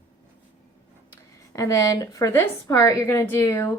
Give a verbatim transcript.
And then for this part, you're gonna do